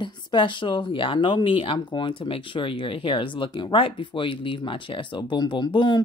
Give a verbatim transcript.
special. Y'all know me. I'm going to make sure your hair is looking right before you leave my chair. So boom, boom, boom.